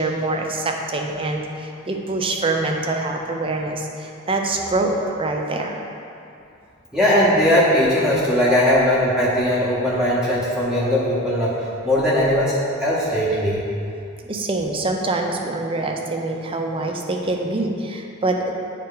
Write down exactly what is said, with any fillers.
they're more accepting and they push for mental health awareness. That's growth right there. Yeah, and they are teaching us to like I have learned empathy and open mindset from younger people now more than anyone else lately. Same, sometimes we underestimate how wise they can be, but